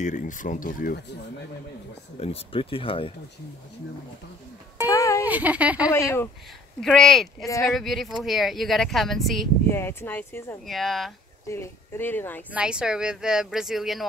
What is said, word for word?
here in front of you, and it's pretty high. Hi, how are you? Great. It's yeah. very beautiful here. You gotta come and see. Yeah, it's nice, isn't it? Yeah. Really, really nice. Nicer with the Brazilian